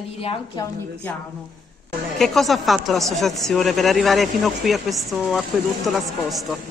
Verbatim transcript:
dire anche a ogni piano. Che cosa ha fatto l'associazione per arrivare fino qui a questo acquedotto nascosto?